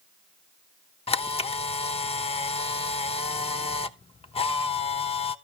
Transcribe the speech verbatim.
(no speech)